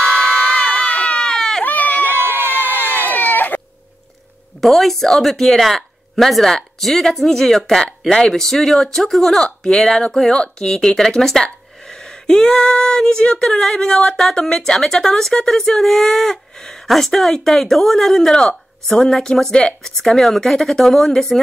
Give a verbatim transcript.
ボイスオブピエラー。まずはじゅうがつにじゅうよっかライブ終了直後のピエラーの声を聞いていただきました。いやー、にじゅうよっかのライブが終わった後めちゃめちゃ楽しかったですよね。明日は一体どうなるんだろう。そんな気持ちでふつかめを迎えたかと思うんですが、